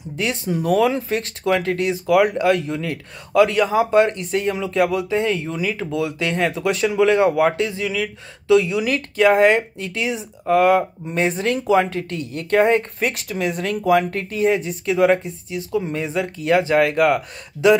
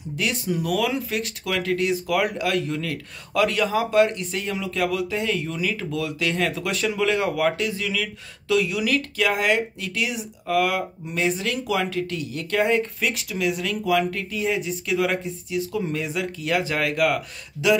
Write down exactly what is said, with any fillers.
This non fixed quantity is called a unit, और यहाँ पर इसे ही हम लोग क्या बोलते हैं, यूनिट बोलते हैं। तो क्वेश्चन बोलेगा व्हाट इज यूनिट, तो यूनिट क्या है, it is a measuring quantity, ये क्या है, एक फिक्स्ड मेजरिंग क्वांटिटी है जिसके द्वारा किसी चीज को मेजर किया जाएगा। द